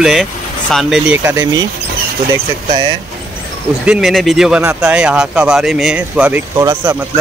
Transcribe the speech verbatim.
सानबेली academy, तो देख सकता है उस दिन मैंने वीडियो बनाता है यहाँ का बारे में, तो अभी थोड़ा सा मतलब